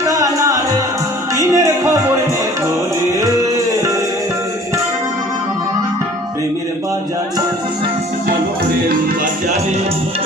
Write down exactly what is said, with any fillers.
দিনের খবর ধরে প্রেমের বাজারে চলো প্রেম বাজারে।